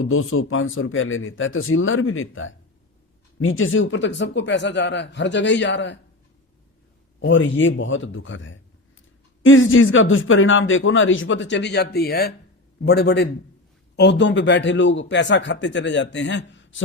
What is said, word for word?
दो सौ पांच सौ रुपया ले लेता है, तहसीलदार भी लेता है, नीचे से ऊपर तक सबको पैसा जा रहा है, हर जगह ही जा रहा है, और ये बहुत दुखद है। इस चीज का दुष्परिणाम देखो ना, रिश्वत चली जाती है, बड़े बड़े ओहदों पे बैठे लोग पैसा खाते चले जाते हैं,